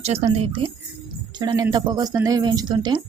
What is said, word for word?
వచ్చేస్తుంది ఇది. చూడండి ఎంత పొగ వస్తుంది వేయించుతుంటే.